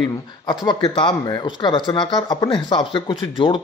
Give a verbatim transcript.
अथवा किताब में उसका रचनाकार अपने हिसाब से कुछ जोड़